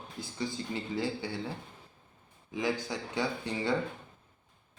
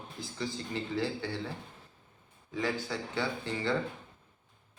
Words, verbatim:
इसको सीखने के लिए पहले लेफ्ट साइड का फिंगर